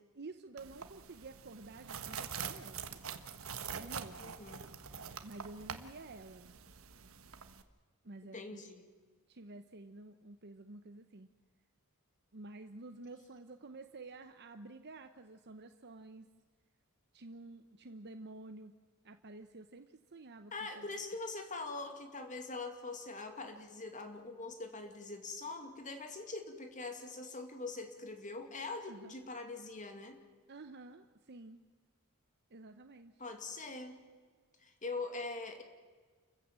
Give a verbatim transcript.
Isso de eu não conseguir acordar de mas eu não via ela. Mas entendi. Se tivesse ainda um peso, alguma coisa assim. Mas nos meus sonhos eu comecei a, a brigar com as assombrações. Tinha um, tinha um demônio, apareceu, eu sempre sonhava com é, por isso que você falou que talvez ela fosse a paralisia, o monstro da paralisia do sono, que daí faz sentido, porque a sensação que você descreveu é a de, uhum. de paralisia, né? Aham, uhum, sim. Exatamente. Pode ser. Eu, é,